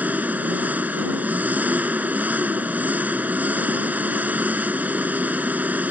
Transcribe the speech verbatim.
(no speech)